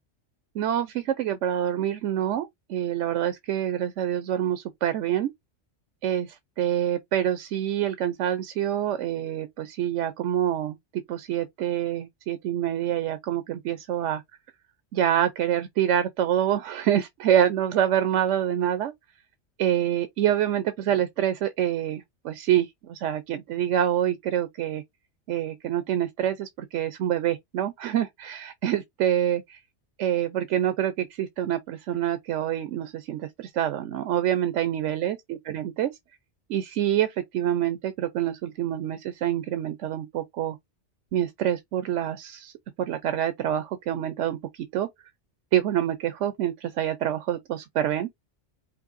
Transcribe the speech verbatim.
No, fíjate que para dormir no, eh, la verdad es que, gracias a Dios, duermo superbién, este, pero sí el cansancio, eh, pues sí, ya como tipo siete, siete y media, ya como que empiezo a ya a querer tirar todo, este, a no saber nada de nada. Eh, y obviamente, pues, el estrés, eh, pues sí, o sea, quien te diga hoy creo que, eh, que no tiene estrés es porque es un bebé, ¿no? Este, eh, porque no creo que exista una persona que hoy no se sienta estresado, ¿no? Obviamente hay niveles diferentes y sí, efectivamente, creo que en los últimos meses ha incrementado un poco mi estrés por las por la carga de trabajo que ha aumentado un poquito. Digo, no me quejo, mientras haya trabajo todo súper bien.